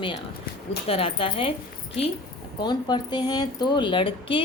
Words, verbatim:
में उत्तर आता है कि कौन पढ़ते हैं, तो लड़के